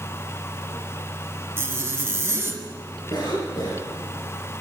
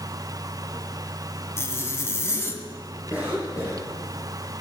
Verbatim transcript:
(no speech)